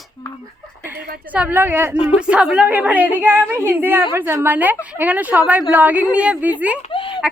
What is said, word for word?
সব লোক সব লোক এবার এদিকে আমি হিন্দি আর মানে এখানে সবাই ব্লগিং নিয়ে বিজি।